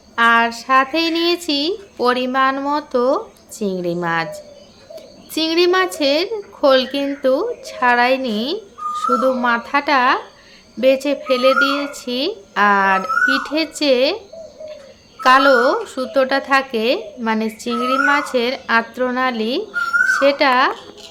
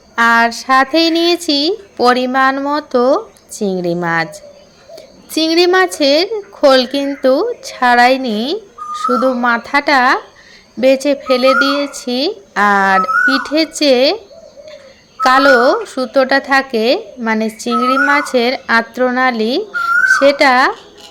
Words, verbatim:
আর সাথেই নিয়েছি পরিমাণ মতো চিংড়ি মাছ। চিংড়ি মাছের খোল কিন্তু ছাড়াইনি, শুধু মাথাটা বেছে ফেলে দিয়েছি। আর পিঠের যে কালো সুতোটা থাকে মানে চিংড়ি মাছের আত্রনালী, সেটা